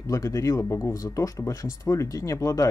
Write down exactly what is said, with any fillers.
благодарила богов за то, что большинство людей не обладает